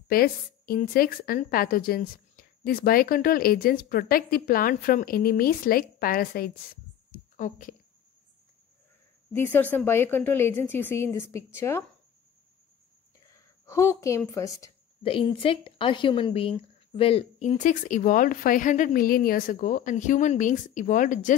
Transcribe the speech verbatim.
pests, insects, and pathogens. These biocontrol agents protect the plant from enemies like parasites. Okay. These are some biocontrol agents you see in this picture. Who came first? The insect or human being? Well, insects evolved five hundred million years ago and human beings evolved just